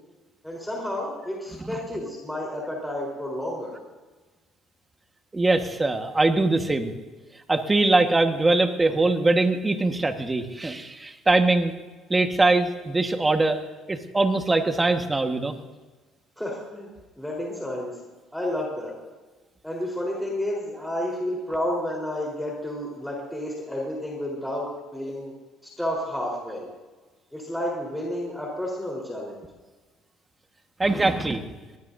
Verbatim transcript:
and somehow it stretches my appetite for longer. Yes, uh, I do the same. I feel like I've developed a whole wedding eating strategy. Timing, plate size, dish order. It's almost like a science now, you know. Wedding science. I love that. And the funny thing is, I feel proud when I get to like taste everything without feeling stuffed halfway. It's like winning a personal challenge. Exactly.